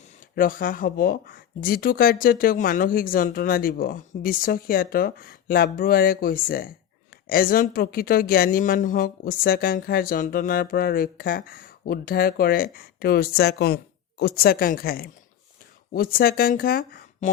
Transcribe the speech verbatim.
ৰখা হ'ব, যিটো কাৰ্য তেওঁক মানসিক যন্ত্ৰণা দিব, বিশ্বখ্যাত লাব্ৰুৱাৰে কৈছে। এজন প্ৰকৃত জ্ঞানী মানুহক উচ্চাকাংক্ষাৰ যন্ত্ৰণাৰ পৰা ৰক্ষা উদ্ধাৰ কৰে তেওঁৰ উচ্চাকাংক্ষাই। উচ্চাকাংক্ষা